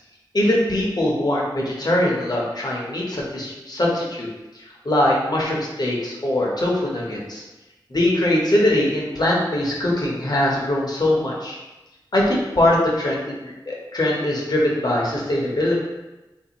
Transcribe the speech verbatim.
Even people who aren't vegetarian love trying meat subtis- substitute, like mushroom steaks or tofu nuggets. The creativity in plant-based cooking has grown so much. I think part of the trend trend is driven by sustainability.